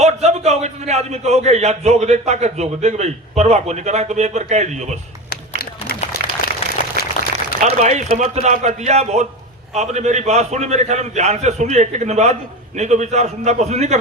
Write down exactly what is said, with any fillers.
और जब कहोगे जितने आदमी कहोगे या जोग देख ताकत जोग देख भाई परवाह को नहीं कराए, तुम एक बार कह दियो बस। और भाई समर्थन आपका दिया, बहुत आपने मेरी बात सुनी, मेरे ख्याल में ध्यान से सुनी एक एक बात, नहीं तो विचार सुनना पसंद नहीं करता।